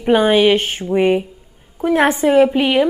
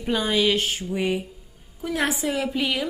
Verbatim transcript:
plan échoué. Kounya se replier